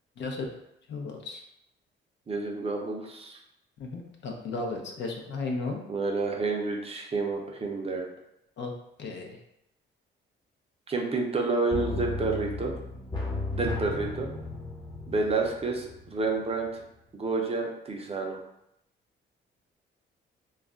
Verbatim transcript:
Joseph Goebbels. Joseph Goebbels. Mhm. Go- Goebbels, yes, I know. Era Heinrich Himm- Himmler. Ok. ¿Quién pintó la Venus de perrito? Del perrito. Velázquez, Rembrandt, Goya, Tiziano.